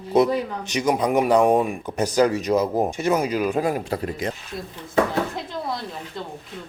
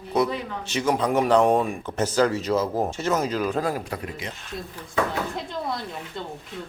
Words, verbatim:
그 지금 방금 나온 그 뱃살 위주하고 체지방 위주로 설명 좀 부탁드릴게요. 지금 보시면 체중은 영 점 오 킬로그램